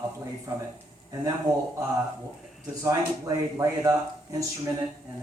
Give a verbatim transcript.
a blade from it. And then we'll, uh, we'll design the blade, lay it up, instrument it, and